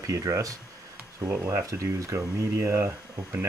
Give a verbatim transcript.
I P address. So what we'll have to do is go media, open